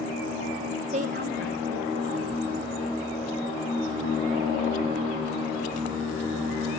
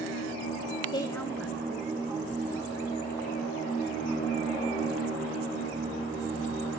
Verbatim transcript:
Hey, how are you?